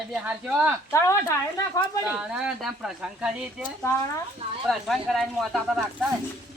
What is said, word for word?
બે હારજો તાળો ઢાળે નાખવા પડી તાણા તેમ પ્રસંગ કરી તે તાણા પ્રસંગ કરાઈને મોતા તો રાખતા ને